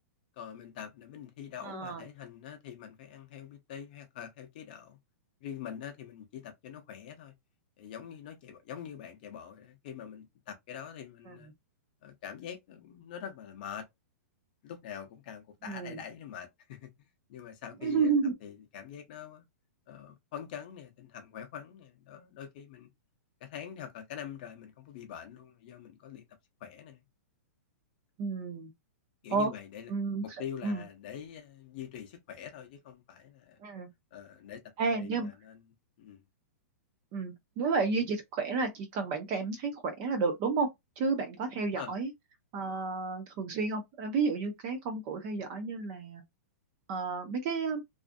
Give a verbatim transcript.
Rồi mình tập để mình thi đấu và Ờ. thể hình á thì mình phải ăn theo P-T hoặc là theo chế độ. Riêng mình á thì mình chỉ tập cho nó khỏe thôi, thì giống như nó chạy bộ giống như bạn chạy bộ vậy đó, khi mà mình tập cái đó thì mình, ờ, Ừm. ờ, cảm giác, ưm, nó rất là mệt, lúc nào cũng cầm cục tạ đẩy Ừm. đẩy nó mệt. Nhưng mà sau khi, a, tập thì cảm giác nó, ờ, phấn chấn nè, tinh thần khỏe khoắn nè, đó, đôi khi mình cả tháng hoặc là cả năm trời mình không có bị bệnh luôn là do mình có luyện tập sức khỏe nè. Ừm. Kiểu như Ủa, vậy, để là ừm, mục s tiêu ừm. là để, a, duy trì sức khỏe thôi chứ không phải là, Ừm. ờ, để tập Ê, body nhưng mà nên ừm. Ừm, nếu mà duy trì sức khỏe là chỉ cần bạn cảm thấy khỏe là được, đúng hông? Chứ bạn có theo Đúng rồi. dõi, ờ, thường xuyên hông? Ơ, ví dụ như cái công cụ theo dõi như là, ờ, mấy cái, ơ